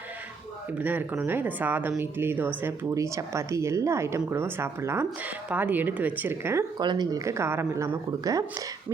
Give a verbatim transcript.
இப்படி தான் இருக்கணுங்க. இதை சாதம், இட்லி, தோசை, பூரி, சப்பாத்தி எல்லா ஐட்டம் கூடவும் சாப்பிட்லாம். பாதி எடுத்து வச்சுருக்கேன் குழந்தைங்களுக்கு காரம் இல்லாமல் கொடுக்க.